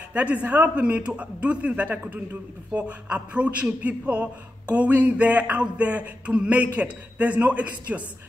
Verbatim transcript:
that is helping me to do things that I couldn't do before, approaching people, going there, out there to make it. There's no excuse.